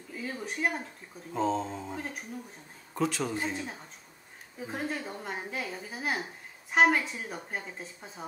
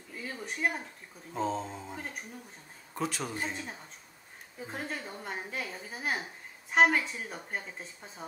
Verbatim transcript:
일부러 실려간 적도 있거든요. 어. 그래서 죽는 거잖아요. 그렇죠. 선생님. 탈진해가지고. 음. 그런 적이 너무 많은데 여기서는 삶의 질을 높여야겠다 싶어서